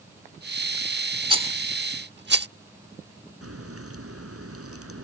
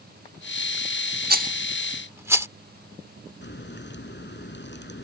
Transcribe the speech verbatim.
(no speech)